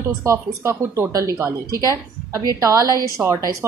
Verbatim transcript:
तो उसका उसका खुद टोटल निकालें, ठीक है। अब ये टाल है, ये शॉर्ट है, इसको